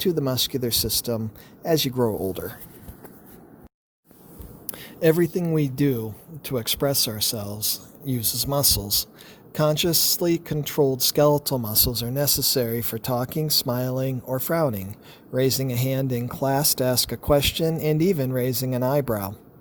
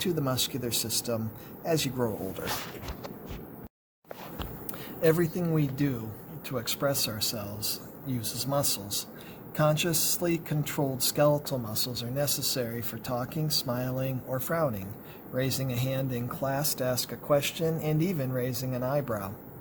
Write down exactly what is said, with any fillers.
to the muscular system as you grow older. Everything we do to express ourselves uses muscles. Consciously controlled skeletal muscles are necessary for talking, smiling, or frowning, raising a hand in class to ask a question, and even raising an eyebrow.